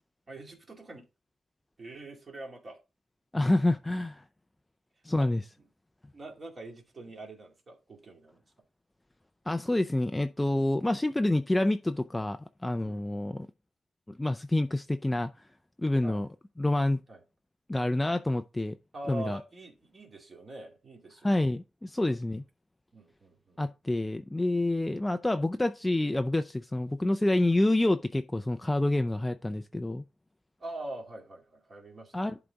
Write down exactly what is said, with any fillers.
あ、エジプトとかに。ええそれはまた。そうなんです。な、なんかエジプトにあれなんですかご興味なんですか？あ、そうですね。えっと、まあ、シンプルにピラミッドとか、あのーまあ、スフィンクス的な部分はい。のロマンはい。があるなと思って興味が、ああ、いい、いいですよね。いいですよね。はい、そうですね。うんうんうん。あって、で、まあ、あとは僕たち、あ、僕たちってその僕の世代に遊戯王って結構そのカードゲームが流行ったんですけど、ああ、はいはいはい。流行りましたあ、ね。